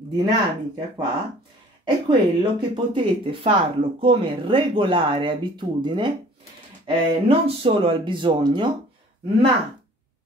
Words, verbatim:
dinamica qua è quello che potete farlo come regolare abitudine, eh, non solo al bisogno, ma